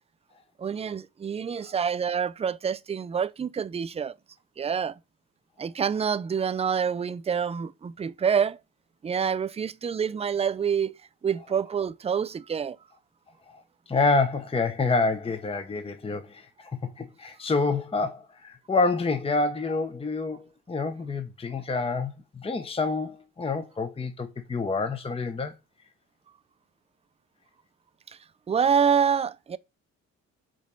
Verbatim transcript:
Unions, union sides are protesting working conditions. Yeah. I cannot do another winter unprepared. Yeah, I refuse to live my life with, with purple toes again. Yeah, okay, yeah, I get it, I get it. You. So, uh, warm drink. Yeah, do you know? Do you you know? Do you drink? Uh, drink some you know coffee to keep you warm, something like that. Well,